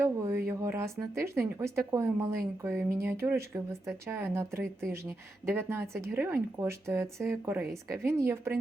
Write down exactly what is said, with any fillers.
Використовую його раз на тиждень. Ось такої маленької мініатюрочки вистачає на три тижні. дев'ятнадцять гривень коштує, це корейська. Він є, в принципі,